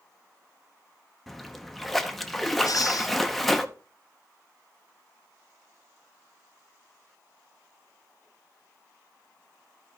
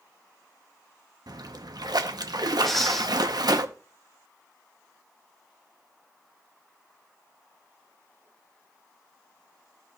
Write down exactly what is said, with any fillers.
(no speech)